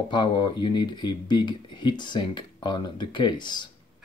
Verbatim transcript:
power you need a big heatsink on the case.